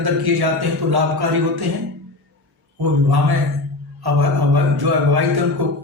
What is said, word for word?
अंदर किए जाते हैं तो लाभकारी होते हैं। वो विवाह में अब अब जो अगुवाई थे उनको